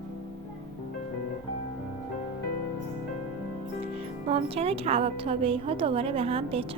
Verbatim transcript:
ممکنه کباب تابه‌ای ها دوباره به هم بچسبن.